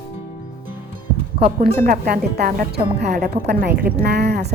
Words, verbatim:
ขอบคุณสำหรับการติดตามรับชมค่ะและพบกันใหม่คลิปหน้า